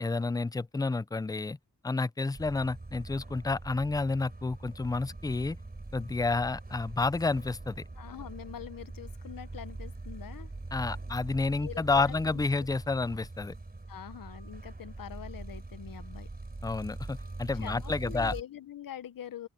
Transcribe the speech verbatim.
ఏదైనా నేను చెప్తున్నాననుకోండి, "ఆ! నాకు తెలుసులే నాన్న నేను చూసుకుంటా" అనంగాల్నే నాకు కొంచెం మనసుకి కొద్దిగా ఆహ్, బాధగా అనిపిస్తది. ఆహా! మిమ్మల్ని మీరు చూసుకున్నట్లు అనిపిస్తుందా? ఆ! అది నేనింకా మీరు కూడా దారుణంగా బిహేవ్ చేశాననిపిస్తది. ఆహా! ఇంకా తిను పర్వాలేదయితే మీ అబ్బాయి. అవును. అంటే మాటలే క్షమాపణ గదా! ఏ విధంగా అడిగారు?